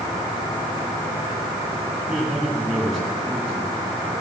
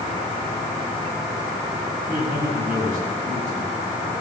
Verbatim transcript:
We have noticed